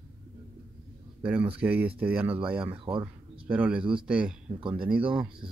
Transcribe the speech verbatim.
Esperemos que hoy este día nos vaya mejor. Espero les guste el contenido.